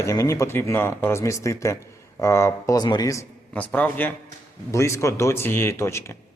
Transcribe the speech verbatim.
Мені потрібно розмістити плазморіз насправді близько до цієї точки.